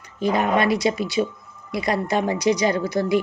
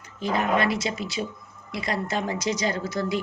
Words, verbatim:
ఈ నామాన్ని జపించు, నీకు అంతా మంచి జరుగుతుంది.